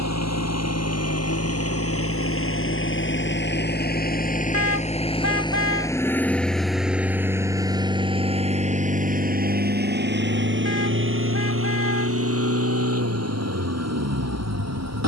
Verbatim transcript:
(no speech)